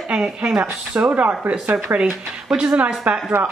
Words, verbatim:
And it came out so dark, but it's so pretty, which is a nice backdrop